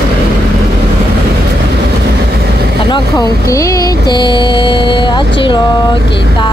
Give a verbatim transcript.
nó không kỹ chế ở chỉ lo kỳ ta